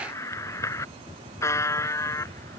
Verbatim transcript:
(no speech)